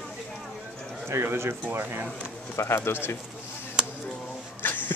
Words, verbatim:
There you go, there's your full art hand, if I have those two.